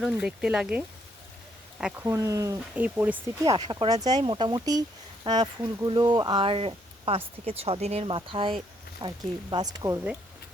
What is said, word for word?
দারুণ দেখতে লাগে। এখন এই পরিস্থিতি আশা করা যায় মোটামুটি ফুলগুলো আর পাঁচ থেকে ছ দিনের মাথায় আর কি বাস্ট করবে।